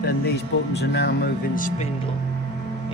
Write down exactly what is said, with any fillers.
And these buttons are now moving the spindle.